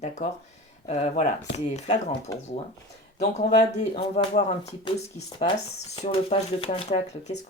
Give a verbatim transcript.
D'accord, euh, voilà, c'est flagrant pour vous. Hein. Donc, on va, dé, on va voir un petit peu ce qui se passe. Sur le page de Pentacle, qu'est-ce